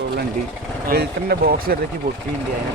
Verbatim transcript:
വെള്ളമുണ്ട്. ഫിൽറ്ററിൻ്റെ ബോക്സ് ഇടയ്ക്ക് പൊട്ടിയിട്ടുണ്ട്.